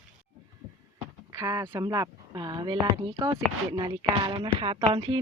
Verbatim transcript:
ค่ะสำหรับเวลานี้ก็สิบเจ็ดนาฬิกาแล้วนะคะตอนที่